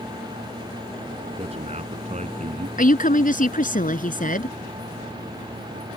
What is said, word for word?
That's an appetite. Are you coming to see Priscilla? He said.